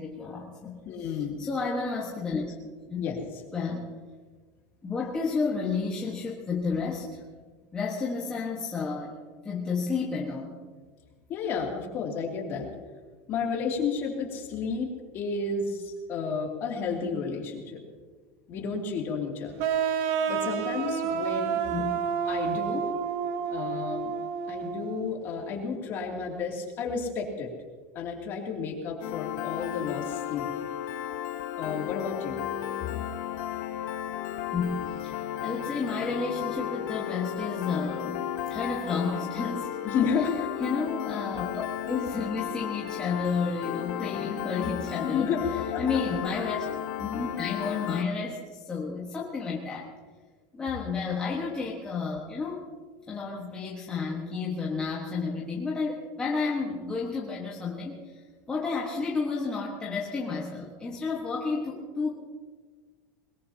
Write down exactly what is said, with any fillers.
with your answer. Hmm. So I want to ask you the next question. Yes. Well, what is your relationship with the rest? Rest in the sense uh, with the sleep and all. Yeah, yeah, of course, I get that. My relationship with sleep is uh, a healthy relationship. We don't cheat on each other. But sometimes when I do, um, I do, uh, I do try my best. I respect it, and I try to make up for all the lost sleep. Uh, what about you? I would say my relationship with the rest is uh, kind of long distance. you know, uh, always missing each other, you know, craving for each other. I mean, my rest, I want my rest, so it's something like that. Well, well, I do take, uh, you know, a lot of breaks and keys and naps and everything, but I, when I'm going to bed or something, what I actually do is not resting myself. Instead of working too, too